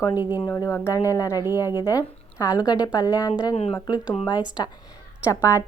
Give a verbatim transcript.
ಇಟ್ಕೊಂಡಿದ್ದೀನಿ ನೋಡಿ. ಒಗ್ಗರಣೆ ಎಲ್ಲ ರೆಡಿಯಾಗಿದೆ. ಆಲೂಗಡ್ಡೆ ಪಲ್ಯ ಅಂದರೆ ನನ್ನ ಮಕ್ಳಿಗೆ ತುಂಬ ಇಷ್ಟ. ಚಪಾತಿ